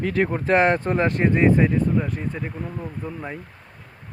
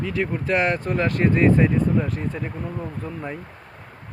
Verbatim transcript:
Video করতে চলে আসি, যে সাইডে চলে আসি এই সাইডে কোনো লোকজন নাই।